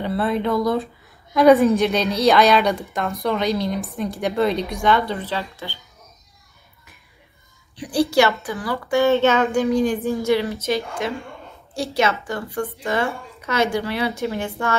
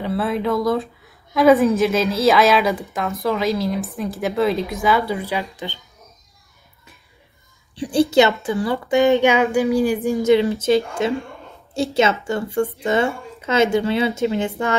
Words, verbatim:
Öyle olur. Ara zincirlerini iyi ayarladıktan sonra eminim sizinki de böyle güzel duracaktır. İlk yaptığım noktaya geldim. Yine zincirimi çektim. İlk yaptığım fıstığı kaydırma yöntemiyle